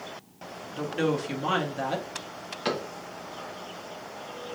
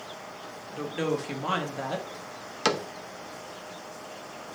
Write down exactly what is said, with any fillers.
I don't know if you mind that.